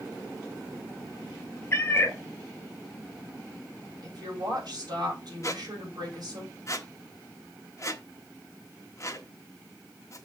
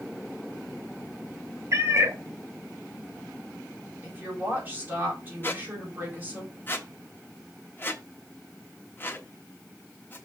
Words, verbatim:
If your watch stopped, you make sure to break a soap.